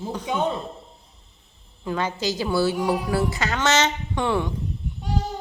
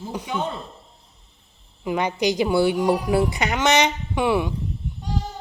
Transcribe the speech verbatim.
một con mà chơi cho mười một nương khám á.